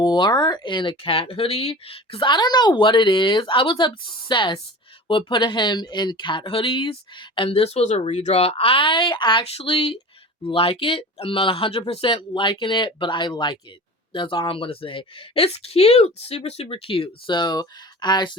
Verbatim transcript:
wore in a cat hoodie. Because I don't know what it is. I was obsessed with putting him in cat hoodies. And this was a redraw. I actually like it. I'm not one hundred percent liking it, but I like it. That's all I'm going to say. It's cute. Super, super cute. So I actually